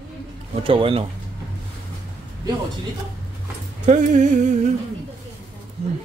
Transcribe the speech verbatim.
Mucho bueno. Viejo, chilito.